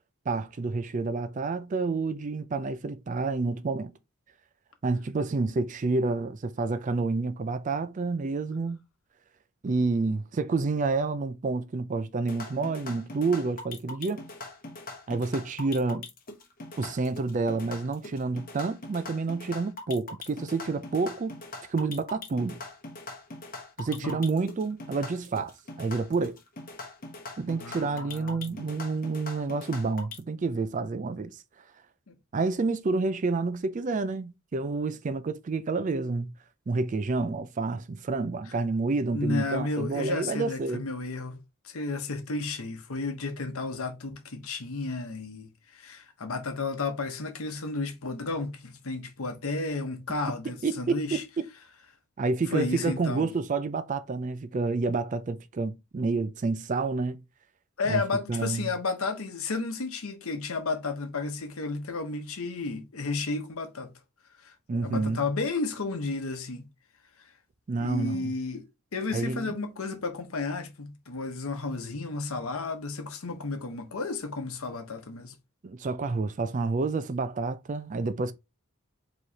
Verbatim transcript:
parte do recheio da batata ou de empanar e fritar em outro momento. Mas, tipo assim, você tira, você faz a canoinha com a batata mesmo, e você cozinha ela num ponto que não pode estar nem muito mole, nem muito duro, igual eu te falei aquele dia. Aí você tira o centro dela, mas não tirando tanto, mas também não tirando pouco, porque se você tira pouco, fica muito batatudo. Se você tira muito, ela desfaz, aí vira purê. Você tem que tirar ali num, num, num negócio bom, você tem que ver fazer uma vez. Aí você mistura o recheio lá no que você quiser, né? Que é o esquema que eu te expliquei aquela vez. Um, um requeijão, um alface, um frango, uma carne moída, um pimentão, não, meu, cebola, eu já sei que foi meu erro. Você acertou em cheio. Foi o de tentar usar tudo que tinha e a batata ela tava parecendo aquele sanduíche podrão que vem tipo até um carro dentro do sanduíche. Aí fica, fica isso, com então. Gosto só de batata, né? Fica, e a batata fica meio sem sal, né? É, a bat... fica... tipo assim, a batata, você não sentia que tinha batata, né? Parecia que era literalmente recheio com batata. Uhum. A batata tava bem escondida, assim. Não, e não. Eu pensei em fazer alguma coisa pra acompanhar, tipo, talvez um arrozinho, uma salada. Você costuma comer com alguma coisa ou você come só a batata mesmo? Só com arroz. Faço um arroz, essa batata, aí depois